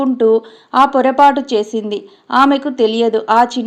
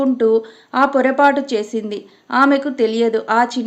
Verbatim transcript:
ఉంటూ ఆ పొరపాటు చేసింది. ఆమెకు తెలియదు ఆ చిన్న